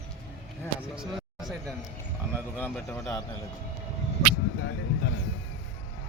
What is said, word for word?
అన్న దుకాణం పెట్టబట్టి ఆరు నెలలు